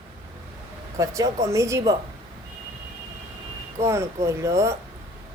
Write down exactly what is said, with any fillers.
ଖର୍ଚ୍ଚ କମିଯିବ। କ'ଣ କହିଲ?